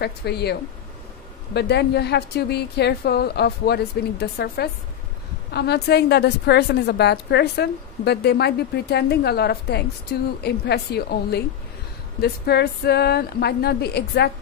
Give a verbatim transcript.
perfect for you. But then you have to be careful of what is beneath the surface. I'm not saying that this person is a bad person, but they might be pretending a lot of things to impress you only. This person might not be exact